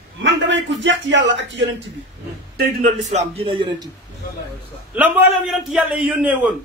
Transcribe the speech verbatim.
man damay ku jeex ci yàlla ak ci yonent bi tey dundal l'islam dina yonent bi la mboolem yonent yàlla yi yónnee woon